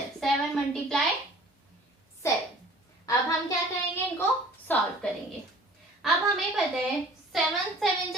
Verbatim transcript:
Seven multiply seven. अब हम क्या करेंगे, इनको सॉल्व करेंगे। अब हमें पता है सेवन सेवन